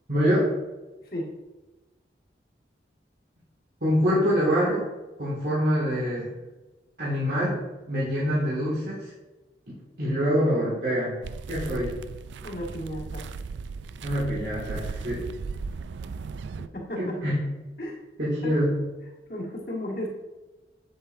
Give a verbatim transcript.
Como yo, Sí. con cuerpo de barro, con forma de animal, me llenan de dulces y, y luego me golpean. ¿Qué soy? Una piñata. Una piñata, sí. Qué, qué chido. No se muere.